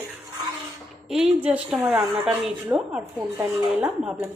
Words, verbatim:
এই জাস্ট আমার রান্নাটা মিটলো আর ফোনটা নিয়ে এলাম, ভাবলাম